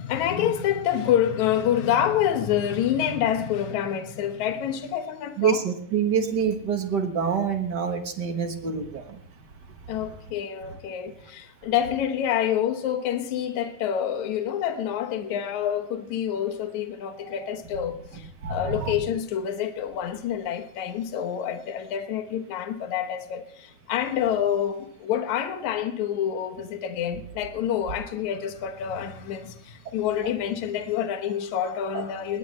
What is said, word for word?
And I guess that the Gur- uh, Gurgaon was uh, renamed as Gurugram itself, right, Vanshika, if I'm not Yes, wrong? yes. Previously it was Gurgaon and now its name is Gurugram. Okay, okay. Definitely, I also can see that, uh, you know, that North India could be also the one of the greatest uh, uh, locations to visit once in a lifetime. So I, I'll definitely plan for that as well. And uh, what I'm planning to visit again, like, oh, no, actually, I just got, uh, means you already mentioned that you are running short on the, you